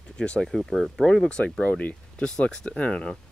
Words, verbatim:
just like Hooper. Brody looks like Brody. Just looks, I don't know.